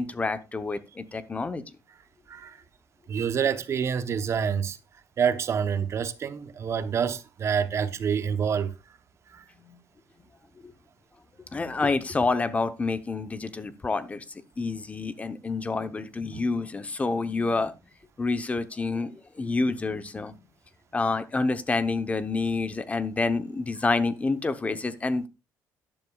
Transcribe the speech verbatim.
interact with a technology. User experience designs. That sound interesting. What does that actually involve? Uh, It's all about making digital products easy and enjoyable to use. So you are researching users, uh, uh, understanding their needs, and then designing interfaces and